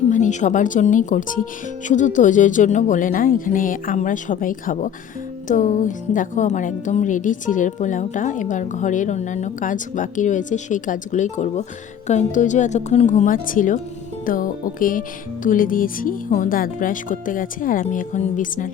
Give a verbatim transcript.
মানে সবার জন্যই করছি, শুধু তোজোর জন্য বলে না, এখানে আমরা সবাই খাবো। তো দেখো আমার একদম রেডি চিড়ের পোলাওটা। এবার ঘরের অন্যান্য কাজ বাকি রয়েছে, সেই কাজগুলোই করব। কারণ তোজো এতক্ষণ ঘুমাচ্ছিল, তো ওকে তুলে দিয়েছি, ও দাঁত ব্রাশ করতে গেছে, আর আমি এখন বিছানাটা